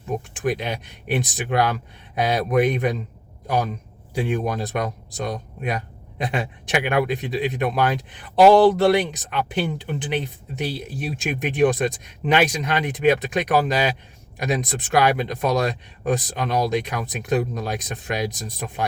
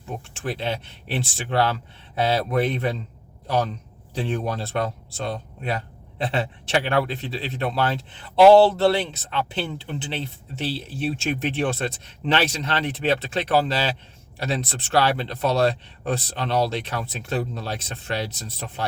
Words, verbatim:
Facebook, Twitter, Instagram. Uh, we're even on the new one as well. So yeah, check it out if you if you don't mind. All the links are pinned underneath the YouTube video, so it's nice and handy to be able to click on there and then subscribe and to follow us on all the accounts, including the likes of Fred's and stuff like that.